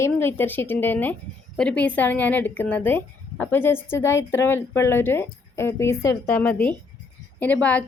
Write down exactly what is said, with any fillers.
Same glitter ഷീറ്റിൻ്റെ തന്നെ ഒരു പീസാണ് ഞാൻ എടുക്കുന്നത്. അപ്പോൾ ജസ്റ്റ് ഇതാ ഇത്ര വലുപ്പമുള്ളൊരു പീസ് എടുത്താൽ മതി. ഇതിൻ്റെ ബാക്കി